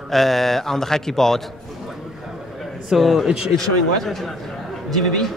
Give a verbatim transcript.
uh, on the hockey board. So yeah. it's, it's showing what? D V B?